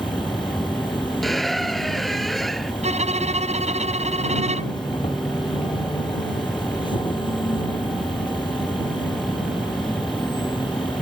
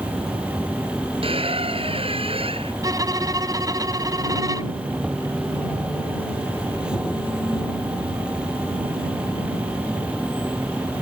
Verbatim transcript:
(no speech)